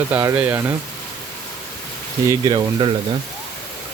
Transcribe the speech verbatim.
താഴെയാണ് ഈ ഗ്രൗണ്ട് ഉള്ളത്.